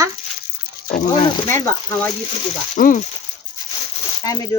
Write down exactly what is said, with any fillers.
โอ้แม่นบอกเขาว่ายี่สิบอยู่บ่อืมได้ไม่ดู